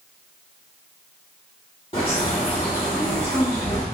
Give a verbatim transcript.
(no speech)